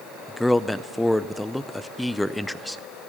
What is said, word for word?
The girl bent forward with a look of eager interest.